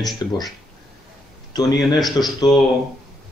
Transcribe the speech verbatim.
nećete Bošnje. To nije nešto što